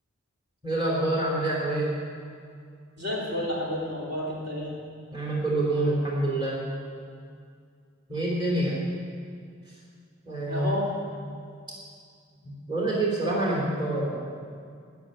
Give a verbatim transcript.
ايه الاخبار؟ عامل ايه يا حبيبي؟ زي الفل يا حبيبنا، اخبارك انت ايه؟ انا كله تمام الحمد لله. ايه الدنيا؟ أه. اهو. بقول لك ايه، بصراحه انا محتار.